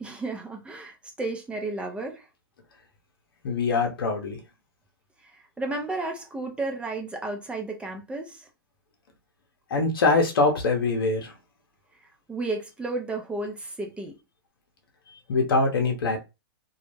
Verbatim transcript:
Yeah, stationary lover. We are proudly. Remember our scooter rides outside the campus? And chai stops everywhere We explored the whole city. without any plan.